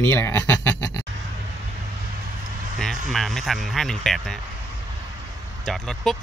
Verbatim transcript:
นี่แหละนะมาไม่ทันห้าหนึ่งแปดนะจอดรถปุ๊บ